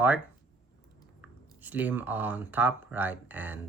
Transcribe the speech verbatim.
Heart, slim on top right and